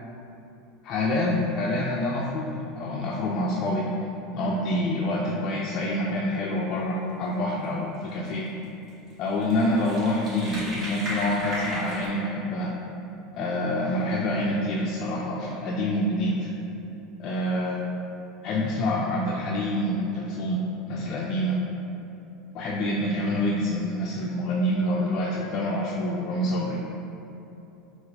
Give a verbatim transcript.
حاليًا، حاليًا إن أنا أخرج أو إني أخرج مع أصحابي، نقضّي وقت كويس في أي مكان حلو برّه على البحر أو في كافيه، أو إن أنا لو لوحدي ممكن أقعد أسمع أغاني باحبها. آآ أنا باحب أغاني كتير الصراحة قديم وجديد. آآ باحب أسمع عبد الحليم وأم كلثوم، الناس القديمة. باحب جدًا كمان ويجز من الناس المغنيين بتوع دلوقتي وتامر عاشور ورامي صبري.